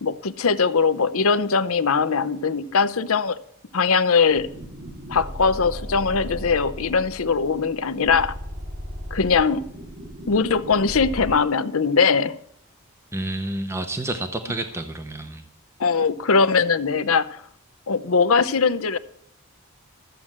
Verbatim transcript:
뭐 구체적으로 뭐 이런 점이 마음에 안 드니까 수정 방향을 바꿔서 수정을 해주세요. 이런 식으로 오는 게 아니라 그냥 무조건 싫대, 마음에 안 든대. 음, 아, 진짜 답답하겠다, 그러면. 어, 그러면은 내가 어, 뭐가 싫은지를